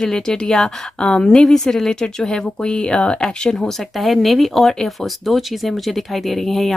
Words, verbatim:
Related या navy से related जो है वो कोई एक्शन हो सकता है। नेवी और एयरफोर्स दो चीज़ें मुझे दिखाई दे रही हैं यहाँ